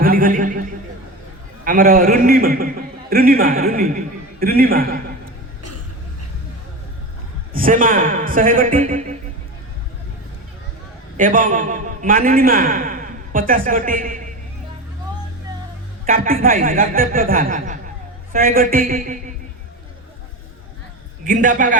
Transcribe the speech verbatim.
गली गली आमर रुन्नीमा रुन्नीमा रुन्नी रुन्नीमा सेमा शहेगटी एवं मानिनीमा पचास गोटी कार्तिक भाई राजदेव प्रधान शहे गोटी गिंदापाड़ा